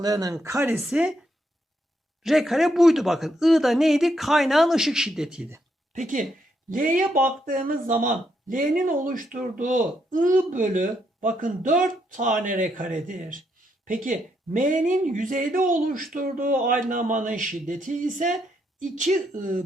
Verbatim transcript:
karesi R kare buydu bakın. I da neydi? Kaynağın ışık şiddetiydi. Peki L'ye baktığımız zaman L'nin oluşturduğu I bölü bakın dört tane R karedir. Peki M'nin yüzeyde oluşturduğu aydınlanmanın şiddeti ise iki I